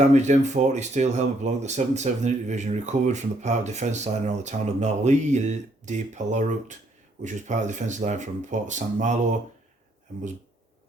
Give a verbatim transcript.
Damaged M forty steel helmet belonging to the seventh seventh Division recovered from the part of defence line around the town of Marly de Palarout, which was part of the defence line from Port Saint Malo, and was